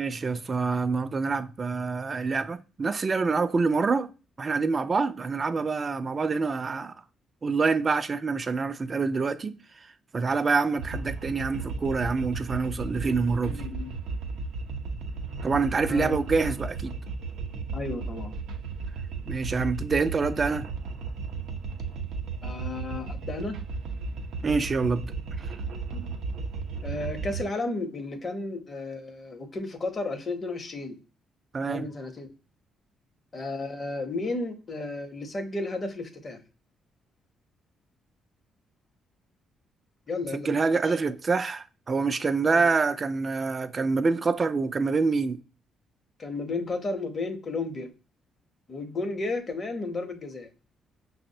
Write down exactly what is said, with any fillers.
ماشي يا اسطى. النهارده نلعب آه، اللعبة نفس اللعبة اللي بنلعبها كل مرة واحنا قاعدين مع بعض. هنلعبها بقى مع بعض هنا آه، اونلاين بقى عشان احنا مش هنعرف نتقابل دلوقتي. فتعالى بقى يا عم اتحداك تاني يا عم في الكورة يا عم، ونشوف هنوصل لفين المرة دي. طبعا انت عارف اللعبة وجاهز بقى اكيد. ايوه طبعا. ماشي يا عم، تبدأ انت ولا ابدأ انا؟ آه، ابدا انا. ماشي يلا ابدأ. آه، كاس العالم اللي كان آه، اقيم في قطر ألفين واتنين وعشرين، اللي هو من تمام. سنتين. آه، مين آه، اللي سجل هدف الافتتاح؟ يلا يلا سجل حاجة هدف خش. الافتتاح، هو مش كان ده؟ كان آه، كان ما بين قطر وكان ما بين مين؟ كان ما بين قطر وما بين كولومبيا، والجون جه كمان من ضربة جزاء.